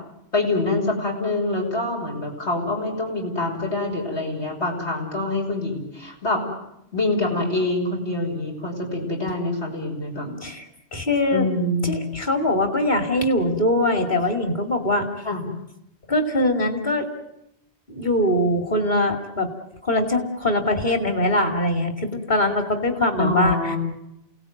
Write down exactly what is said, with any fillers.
ไปอยู่นั่นสักพักหนึ่ง แล้วก็เหมือนแบบเขาก็ไม่ต้องบินตามก็ได้ หรืออะไรอย่างเงี้ย บางครั้งก็ให้คุณหญิงแบบบินกลับมาเองคนเดียว อย่างงี้ พอจะเป็นไปได้ไหมคะ หรือยังไงบ้าง? คืออืที่ม เขาบอกว่า ก็อยากให้อยู่ด้วย แต่ว่าหญิงก็บอกว่า ค่ะ ก็คืองั้นก็อยู่คนละแบบคนละจัง คนละประเทศได้ไหมล่ะ อะไรอย่างเงี้ย คือ ต ตอนนั้นเราก็ด้วยความอ๋แบบว่า อ